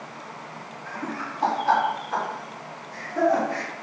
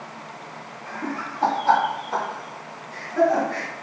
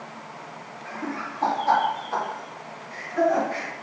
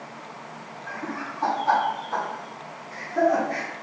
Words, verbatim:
(no speech)